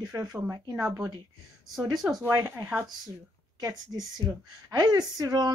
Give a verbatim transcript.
different from my inner body. So this was why I had to get this serum. I use this serum